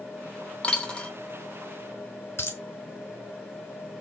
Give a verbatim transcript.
(no speech)